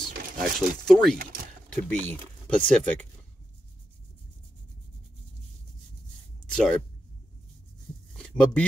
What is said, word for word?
Actually, three to be Pacific. Sorry. Mobile